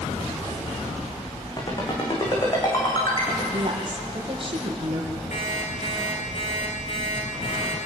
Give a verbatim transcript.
Yes, but they shouldn't be.